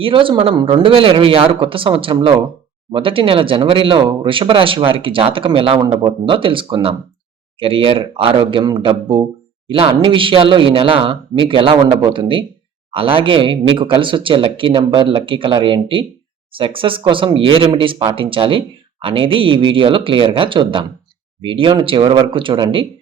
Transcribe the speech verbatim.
ఈరోజు మనం రెండు వేల ఇరవై ఆరు కొత్త సంవత్సరంలో మొదటి నెల జనవరిలో వృషభ రాశి వారికి జాతకం ఎలా ఉండబోతుందో తెలుసుకుందాం. కెరియర్, ఆరోగ్యం, డబ్బు ఇలా అన్ని విషయాల్లో ఈ నెల మీకు ఎలా ఉండబోతుంది, అలాగే మీకు కలిసి వచ్చే లక్కీ నెంబర్, లక్కీ కలర్ ఏంటి, సక్సెస్ కోసం ఏ రెమెడీస్ పాటించాలి అనేది ఈ వీడియోలో క్లియర్గా చూద్దాం. వీడియోను చివరి వరకు చూడండి.